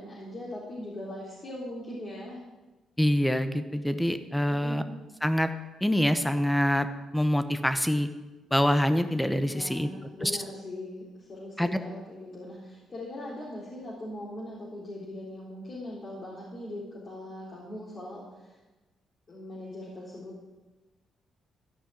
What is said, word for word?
Aja tapi juga life skill mungkin ya? Iya gitu jadi, eee, Mhm. sangat ini ya, sangat memotivasi bawahannya tidak dari sisi itu Wah, terus benar sih, seru sih ada Kak kayak gitu. Nah, kira-kira ada nggak sih satu momen atau kejadian yang mungkin nempel banget nih di kepala kamu soal, mmm, manajer tersebut?